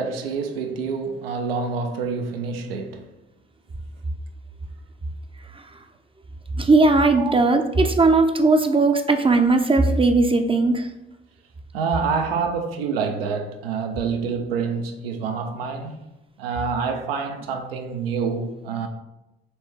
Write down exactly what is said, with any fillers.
that stays with you uh, long after you finished it? Yeah, it does. It's one of those books I find myself revisiting. Uh, I have a few like that. Uh, the Little Prince is one of mine. Uh, I find something new. Uh,